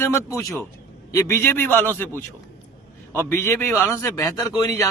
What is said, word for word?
मत पूछो, ये बीजेपी वालों से पूछो, और बीजेपी वालों से बेहतर कोई नहीं जानता।